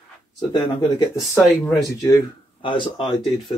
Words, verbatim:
So then I'm going to get the same residue as I did for